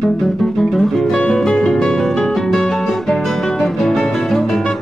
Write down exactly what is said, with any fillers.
(no speech)